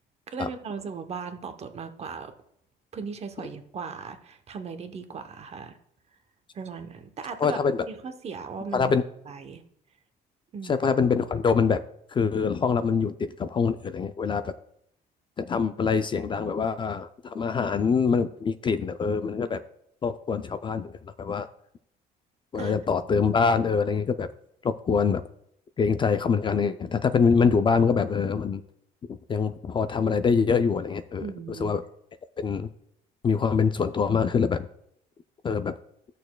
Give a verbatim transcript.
ก็เลยมีความรู้สึกว่าบ้านตอบโจทย์มากกว่าพื้นที่ใช้สอยเยอะกว่าทำอะไรได้ดีกว่าค่ะประมาณนั้นแต่อาจเพจะราะว่าแบบถ้าเป็นแบบมีข้อเสียว่ามันเพราะถ้าเป็น ใหญ่เกินไปอืมใช่เพราะถ้าเป็นเป็นคอนโดมันแบบคือห้องเรามันอยู่ติดกับห้องอื่นๆอะไรเงี้ยเวลาแบบจะทำอะไรเสียงดังแบบว่าทำอาหารมันมีกลิ่นแบบเออมันก็แบบรบกวนชาวบ้านเหมือนกันนะแบบว่าเวลาจะต่อเติมบ้านเอออะไรเงี้ยก็แบบรบกวนแบบเกรงใจเขาเหมือนกันเนี่ยแต่ถ้าเป็นมันอยู่บ้านมันก็แบบเออมันยังพอทำอะไรได้เยอะอยู่อะไรเงี้ยเอออืมรู้สึกว่าแบบเป็นมีความเป็นส่วนตัวมากขึ้นแล้วแบบเออแบบ